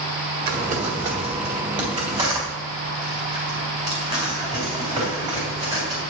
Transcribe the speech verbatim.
(no speech)